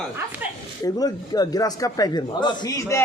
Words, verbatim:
এগুলো গ্রাস কাপ টাইপের মাছ।